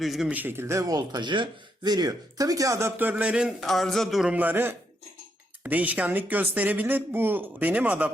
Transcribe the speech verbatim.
düzgün bir şekilde voltajı veriyor. Tabii ki adaptörlerin arıza durumları değişkenlik gösterebilir. Bu benim adaptörüm